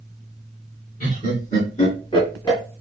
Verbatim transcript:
(no speech)